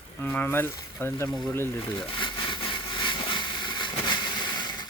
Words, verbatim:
മണൽ അതിൻ്റെ മുകളിലിടുക.